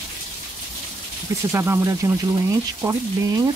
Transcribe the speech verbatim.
Vou precisar dar uma olhadinha no diluente. Corre bem